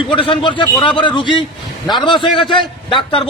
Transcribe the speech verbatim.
quotation করছে, করার পরে রুগী নার্ভাস হয়ে গেছে, ডাক্তার